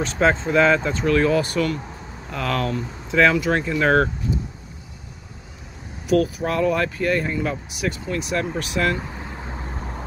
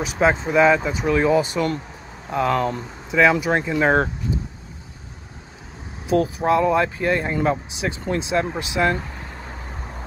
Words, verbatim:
Respect for that. That's really awesome. Um, today I'm drinking their Full Throttle I P A, hanging about six point seven percent.